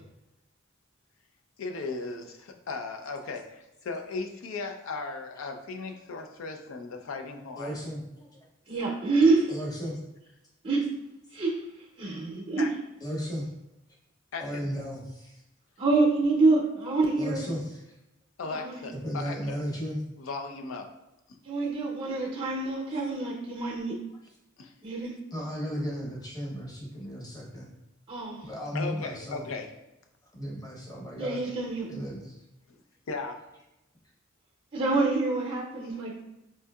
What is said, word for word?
It is, uh, okay, so Acia, our uh, Phoenix Sorceress and the Fighting Horse. Larson. Yeah. Larson. Larson. Iron down. Oh, can you do it? I want to hear Larson. it. Alexa, Alexa, volume up. Do we do it one at a time though, Kevin? Like, do you mind me muting? No, I gotta get in the chamber, so give me a second. Oh. But I'll mute okay, myself. Okay. I'll mute myself. I gotta, yeah, he's gonna mute. Yeah. Because I want to hear what happens, like,